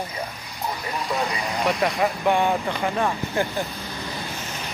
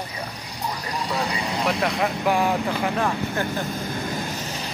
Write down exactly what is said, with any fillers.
בתחנה.